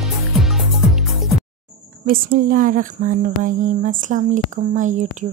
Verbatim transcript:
बिस्मिल्लाहिर्रहमानिर्रहीम। अस्सलाम वालेकुम माय यूट्यूब